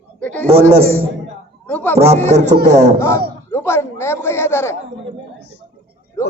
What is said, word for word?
Bonus प्राप्त कर चुका है।